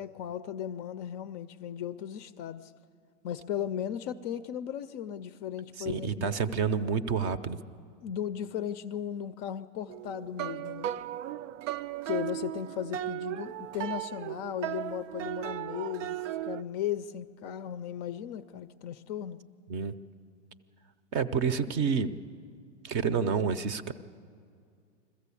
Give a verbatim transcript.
com alta demanda realmente vem de outros estados. Mas pelo menos já tem aqui no Brasil, né? Diferente, por Sim, exemplo, e tá se ampliando muito rápido. Do, diferente de um, de um carro importado mesmo, né? Que aí você tem que fazer pedido internacional e demora, pode demorar meses, ficar meses sem carro, né? Imagina, cara, que transtorno. Sim. É por isso que, querendo ou não, esses, ca-